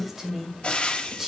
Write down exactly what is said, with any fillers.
to me.